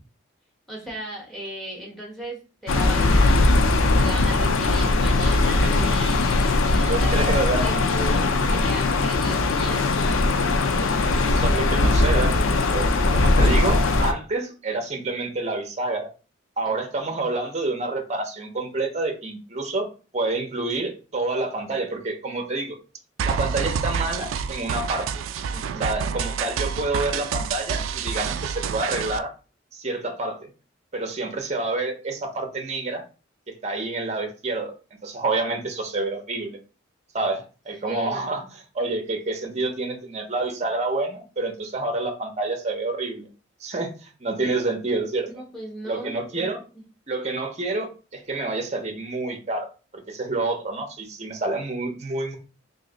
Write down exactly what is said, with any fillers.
O sea, eh, entonces te la van a, te la van a recibir mañana y durante ese tiempo sería mediodía. Por lo que no sé, como te digo, antes era simplemente la bisagra. Ahora estamos hablando de una reparación completa de que incluso puede incluir toda la pantalla, porque como te digo, la pantalla está mala en una parte. O sea, como tal yo puedo ver la pantalla y digamos que se puede arreglar cierta parte, pero siempre se va a ver esa parte negra que está ahí en el lado izquierdo. Entonces obviamente eso se ve horrible, ¿sabes? Es como, oye, ¿qué, qué sentido tiene tener la bisagra buena, pero entonces ahora la pantalla se ve horrible? No tiene sentido, ¿cierto? No, pues no. Lo que no quiero, lo que no quiero es que me vaya a salir muy caro, porque ese es lo otro, ¿no? Si, si me sale muy, muy,